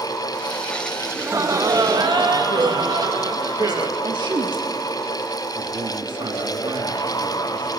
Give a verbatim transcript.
Oh, shoot.